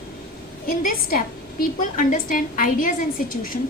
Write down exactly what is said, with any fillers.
In this step, people understand ideas and situations